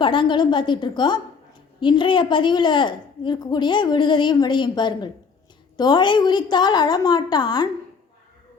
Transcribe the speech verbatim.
படங்களும் பார்த்துட்ருக்கோம். இன்றைய பதிவில் இருக்கக்கூடிய விடுகதையும் விடையும் பாருங்கள். தோளை உரித்தால் அழமாட்டான்,